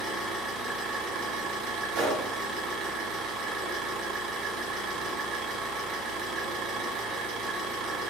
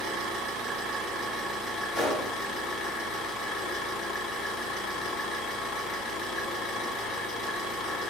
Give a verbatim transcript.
(no speech)